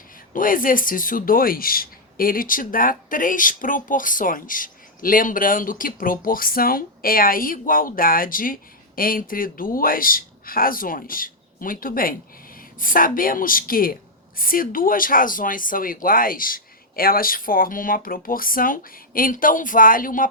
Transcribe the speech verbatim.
No exercício dois, ele te dá três proporções, lembrando que proporção é a igualdade entre duas razões. Muito bem. Sabemos que, se duas razões são iguais, elas formam uma proporção, então vale uma